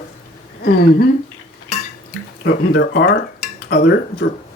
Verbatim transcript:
Mm-hmm. There are other